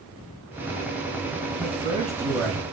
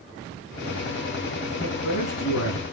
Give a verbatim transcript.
First one.